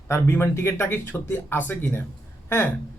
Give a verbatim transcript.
তার বিমান টিকিটটা কি সত্যি আছে কিনা। হ্যাঁ,